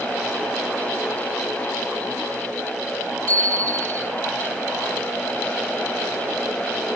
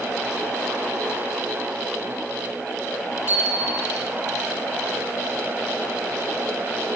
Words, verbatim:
(no speech)